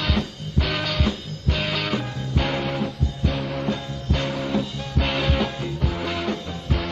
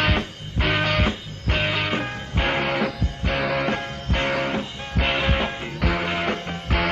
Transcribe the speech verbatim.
(no speech)